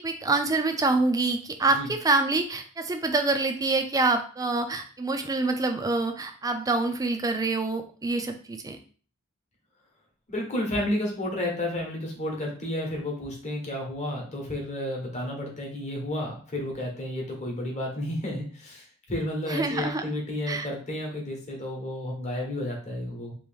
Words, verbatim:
Quick answer में चाहूँगी कि आपकी फैमिली कैसे पता कर लेती है कि आप इमोशनल मतलब अ, आप डाउन फील कर रहे हो, ये सब चीज़ें? बिल्कुल, फैमिली का सपोर्ट रहता है, फैमिली तो सपोर्ट करती है, फिर वो पूछते हैं क्या हुआ? तो फिर अ, बताना पड़ता है कि ये हुआ, फिर वो कहते हैं ये तो कोई बड़ी बात नहीं है। फिर मतलब ऐसी एक्टिविटी है करते हैं कुछ जिससे तो वो गायब ही हो जाता है वो।